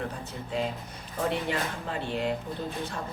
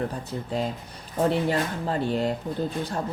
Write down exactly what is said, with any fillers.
바칠 때 어린 양 한 마리에 포도주 사